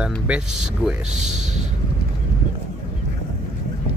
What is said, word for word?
dan base gue.